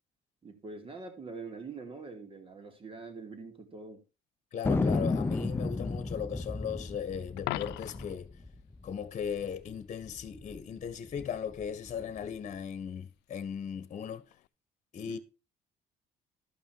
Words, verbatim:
Y pues nada, pues la adrenalina, ¿no? De, de la velocidad, del brinco, todo. Claro, claro. A mí me gustan mucho lo que son los eh, deportes que como que intensi- eh, intensifican lo que es esa adrenalina en, en uno. Y